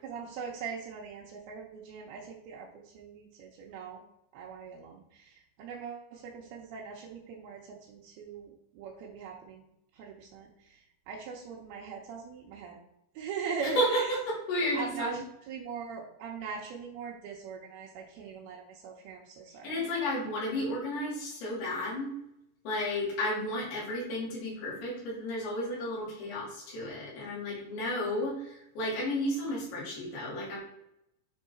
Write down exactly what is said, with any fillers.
Because I'm so excited to know the answer. If I go to the gym, I take the opportunity to answer. No, I want to be alone. Under most circumstances, I naturally pay more attention to what could be happening. one hundred percent. I trust what my head tells me. My head. I'm naturally more. I'm naturally more disorganized. I can't even lie to myself here. I'm so sorry. And it's like I want to be organized so bad. Like I want everything to be perfect, but then there's always like a little chaos to it, and I'm like, no. Like I mean, you saw my spreadsheet though. Like I'm